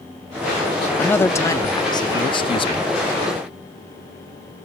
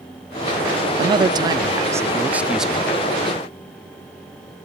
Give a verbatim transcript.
Another time, perhaps, if you'll excuse me.